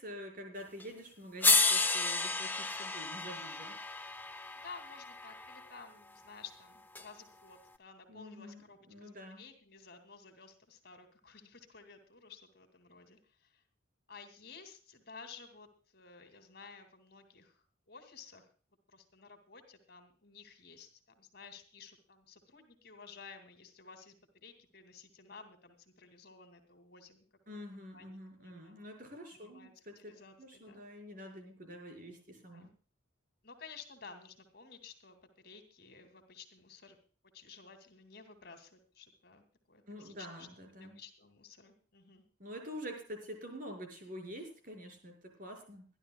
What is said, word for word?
когда ты едешь в магазин, просто захватить с собой, не забудь, да? Да, можно так. Или там, знаешь, там раз в год, да, наполнилась Мгм. коробочка Ну с да. батарейками, заодно завез т- старую какую-нибудь клавиатуру, что-то в этом роде. А есть даже вот, э, я знаю, во многих офисах, вот просто на работе, там у них есть, там, знаешь, пишут там, сотрудники уважаемые, если у вас есть батарейки, приносите нам, мы там централизованно это увозим какой-то Мгм, компании, мгм, которая м. Ну, это хорошо. занимается Кстати, это утилизацией, хорошо, да. да, и не надо никуда вы везти Да. самой. Но, конечно, да, нужно помнить, что батарейки в обычный мусор очень желательно не выбрасывать, потому что это такое Ну токсичное да, что-то да-да. для обычного мусора. Мгм. Ну, это уже, кстати, это много чего есть, конечно, это классно.